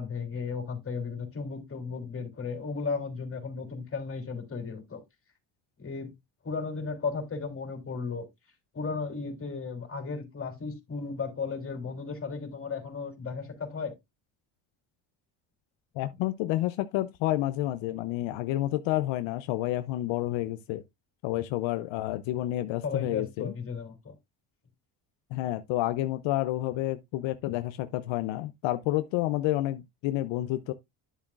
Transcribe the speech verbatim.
ভেঙে ওখান থেকে বিভিন্ন চুম্বক টুম্বক বের করে ওগুলো আমার জন্য এখন নতুন খেলনা হিসেবে তৈরি হতো। এই পুরানো দিনের কথা থেকে মনে পড়লো, পুরানো ইয়েতে আগের ক্লাসে স্কুল বা কলেজের বন্ধুদের সাথে কি তোমার এখনো দেখা সাক্ষাৎ হয়? এখন তো দেখা সাক্ষাৎ হয় মাঝে মাঝে, মানে আগের মতো তো আর হয় না, সবাই এখন বড় হয়ে গেছে, সবাই সবার আহ, জীবন নিয়ে ব্যস্ত সবাই হয়ে ব্যস্ত গেছে। নিজেদের মতো। হ্যাঁ, তো আগের মতো আর ওভাবে খুব একটা দেখা সাক্ষাৎ হয় না, তারপরও তো আমাদের অনেক দিনের বন্ধুত্ব